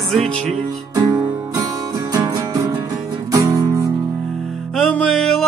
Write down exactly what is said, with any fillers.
зичить.